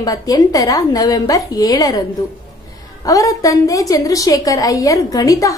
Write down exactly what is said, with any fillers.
ಎಂಬತ್ತೆಂಟರ November ಏಳರಂದು. ಅವರ ತಂದೆ ಚಂದ್ರಶೇಖರ್ ಅಯ್ಯರ್ ಗಣಿತ